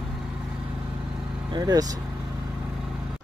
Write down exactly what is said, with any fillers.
There it is.